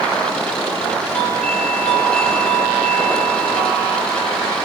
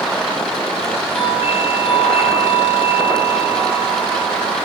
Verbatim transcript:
(no speech)